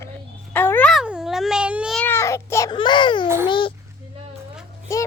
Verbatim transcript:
เอาล่องแล้วแม่นี่เราเจ็บมือนี่เจ็บ